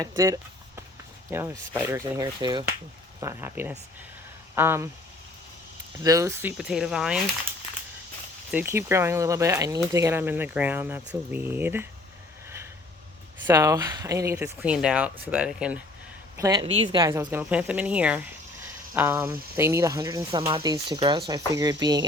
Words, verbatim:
Did, you know, there's spiders in here too. Not happiness. Um, those sweet potato vines did keep growing a little bit. I need to get them in the ground. That's a weed. So I need to get this cleaned out so that I can plant these guys. I was going to plant them in here. Um, they need a hundred and some odd days to grow. So I figured being